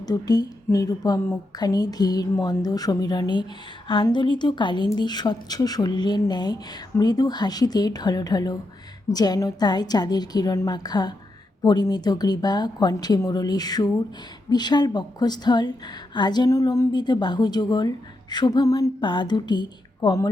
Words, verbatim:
দুটি নিরুপম মুখখানি ধীর মন্দ সমীরণে আন্দোলিত কালিন্দীর স্বচ্ছ শরীরের ন্যায় মৃদু হাসিতে ঢলঢল, যেন তাই চাঁদের কিরণ মাখা। পরিমিত গ্রীবা, কণ্ঠে মুরলীর সুর, বিশাল বক্ষস্থল, আজানুলম্বিত বাহুযুগল, শোভামান পা দুটি কমল